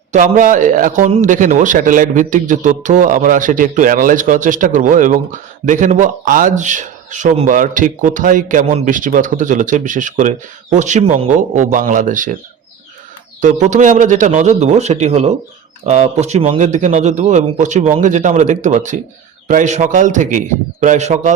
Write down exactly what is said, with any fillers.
তো আমরা এখন দেখে নেব স্যাটেলাইট ভিত্তিক যে তথ্য, আমরা সেটি একটু অ্যানালাইজ করার চেষ্টা করব এবং দেখে নেব আজ সোমবার ঠিক কোথায় কেমন বৃষ্টিপাত হতে চলেছে, বিশেষ করে পশ্চিমবঙ্গ ও বাংলাদেশের। তো প্রথমে আমরা যেটা নজর দেবো সেটি হলো পশ্চিমবঙ্গের দিকে নজর দেবো এবং পশ্চিমবঙ্গে যেটা আমরা দেখতে পাচ্ছি প্রায় সকাল থেকেই প্রায় সকাল